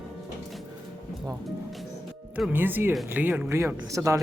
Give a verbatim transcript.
ဟောသူတို့မြင်းစည်းရလေးရက်လူလေးယောက်စက်သား